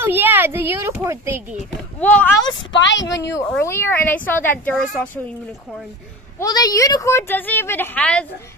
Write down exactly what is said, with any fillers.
Oh yeah, the unicorn thingy. Well, I was spying on you earlier, and I saw that there was also a unicorn. Well, the unicorn doesn't even have